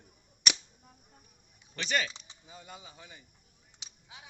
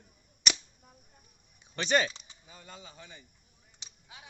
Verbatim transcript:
হইছে না লাল না হয় নাই